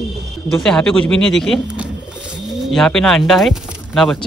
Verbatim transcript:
दोस्तों यहाँ पे कुछ भी नहीं है, देखिए यहाँ पे ना अंडा है ना बच्चा।